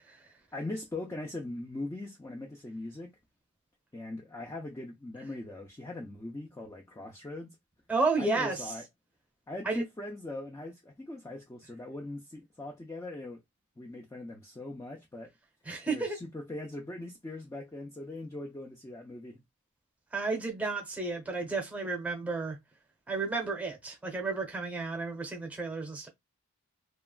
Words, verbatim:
I misspoke and I said movies when I meant to say music. And I have a good memory though. She had a movie called like Crossroads. Oh I yes. Saw it. I had I two did... friends though in high school. I think it was high school, so that wouldn't see, saw it together. And it, we made fun of them so much, but they were super fans of Britney Spears back then, so they enjoyed going to see that movie. I did not see it, but I definitely remember. I remember it. Like I remember coming out. I remember seeing the trailers and stuff.